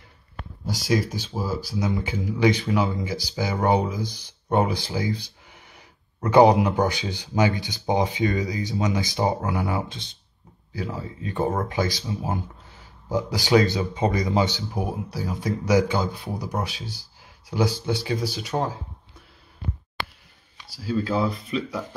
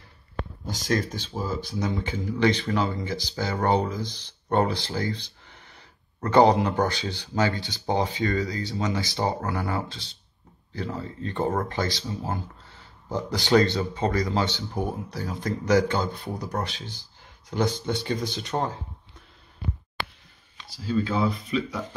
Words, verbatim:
Let's see if this works, and then we can, at least we know we can get spare rollers, roller sleeves. Regarding the brushes, maybe just buy a few of these, and when they start running out, just, you know, you've got a replacement one. But the sleeves are probably the most important thing. I think they'd go before the brushes. So let's let's give this a try. So here we go, I've flipped that